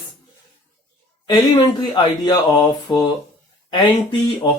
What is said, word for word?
elementary idea of uh, anti-oxidant